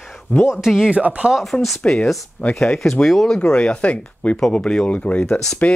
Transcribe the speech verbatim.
What do you, apart from spears, okay, because we all agree, I think we probably all agree that spears